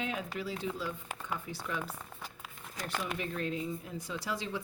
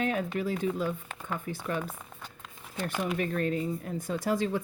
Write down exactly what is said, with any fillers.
I really do love coffee scrubs. They're so invigorating, and so it tells you what's